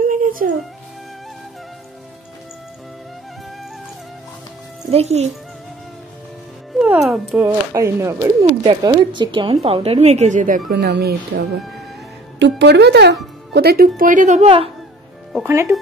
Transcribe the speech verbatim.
গেছো দেখি বাবা আই না আবার মুখ দেখা হচ্ছে কেমন পাউডার মেখেছে দেখো না আমি এটা আবার টুপ পড়বে তো কোথায় টুপ পড়ে দেবো ওখানে টুপ